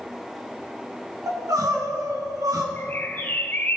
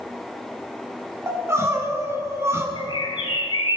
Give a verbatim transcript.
(no speech)